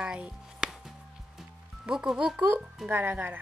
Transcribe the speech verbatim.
Buku-buku gara-gara.